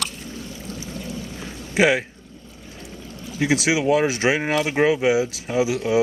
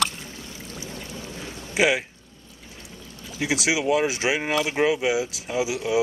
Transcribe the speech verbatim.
Okay, you can see the water's draining out of the grow beds, out of the, uh,